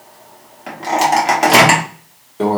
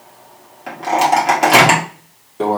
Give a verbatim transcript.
door